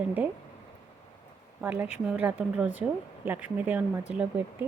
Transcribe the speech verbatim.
అంటే వరలక్ష్మి వ్రతం రోజు లక్ష్మీదేవిని మధ్యలో పెట్టి